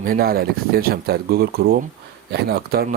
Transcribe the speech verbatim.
هنا على الاكستنشن بتاعت جوجل كروم احنا اخترنا